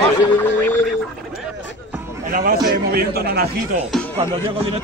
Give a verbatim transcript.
En la base de Movimiento Naranjito, cuando llego directo